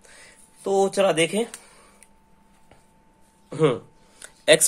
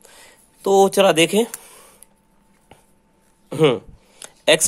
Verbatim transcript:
तो चला देखें, हम्म एक्स